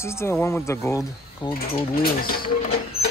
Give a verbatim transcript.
This is the one with the gold, gold, gold wheels.